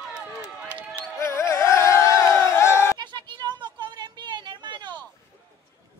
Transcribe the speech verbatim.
Que haya quilombo, cobren bien, hermano.